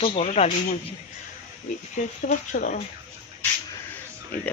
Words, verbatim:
বড় ডালিম হয়েছে, দেখতে পাচ্ছ? দাঁড়াও, এই